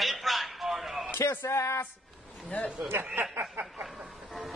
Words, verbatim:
Kiss ass.